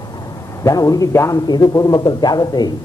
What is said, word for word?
ஜன ஒதுக்கி தியானம் செய்து பொதுமக்கள் தியாகத்தை